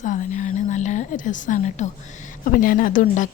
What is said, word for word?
സാധനമാണ്, നല്ല രസമാണ് കേട്ടോ. അപ്പോൾ ഞാൻ അതും ഉണ്ടാക്കി